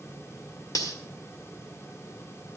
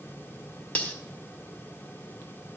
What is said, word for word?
(no speech)